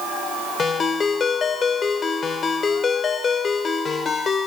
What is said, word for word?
(no speech)